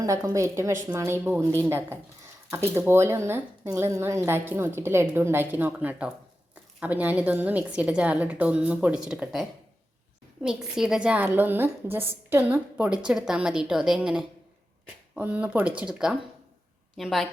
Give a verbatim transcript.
ഉണ്ടാക്കുമ്പോൾ ഏറ്റവും വിഷമമാണ് ഈ ബൂന്തി ഉണ്ടാക്കാൻ. അപ്പോൾ ഇതുപോലെ ഒന്ന് നിങ്ങൾ ഇന്ന് ഉണ്ടാക്കി നോക്കിയിട്ട് ലഡ്ഡു ഉണ്ടാക്കി നോക്കണം കേട്ടോ. അപ്പോൾ ഞാനിതൊന്ന് മിക്സിയുടെ ജാറിലിട്ടിട്ട് ഒന്ന് പൊടിച്ചെടുക്കട്ടെ. മിക്സിയുടെ ജാറിലൊന്ന് ജസ്റ്റ് ഒന്ന് പൊടിച്ചെടുത്താൽ മതി കേട്ടോ. അതെങ്ങനെ ഒന്ന് പൊടിച്ചെടുക്കാം. ഞാൻ ബാക്കി